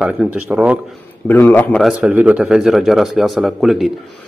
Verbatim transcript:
على كلمة اشتراك باللون الأحمر أسفل الفيديو وتفعيل زر الجرس ليصلك كل جديد.